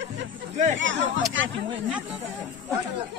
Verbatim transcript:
对。